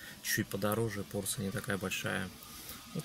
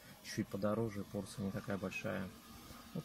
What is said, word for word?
чуть подороже, порция не такая большая. Вот